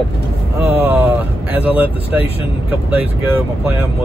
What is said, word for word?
Uh, as I left the station a couple days ago, my plan was